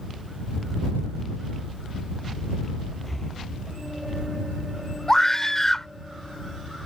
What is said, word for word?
(no speech)